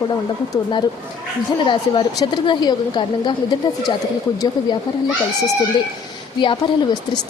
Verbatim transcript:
కూడా ఉండబోతున్నారు. మిథున రాశి వారు శత్రుగ్రహ యోగం కారణంగా మిథున రాశి జాతకులకు ఉద్యోగ వ్యాపారాల్లో కలిసి వస్తుంది. వ్యాపారాలు విస్తరిస్తారు.